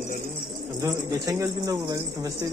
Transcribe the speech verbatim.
Geçen geldiğimde buradaydı. Kümesteydi.